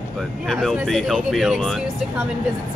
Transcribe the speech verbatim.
But yeah, M L B helped me a lot. Excuse to come and visit